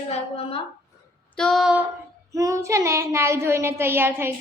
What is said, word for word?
વાગવામાં તો હું છે ને નાહી ધોઈને તૈયાર થઈ